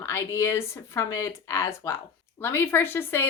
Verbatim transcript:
ideas from it as well. Let me first just say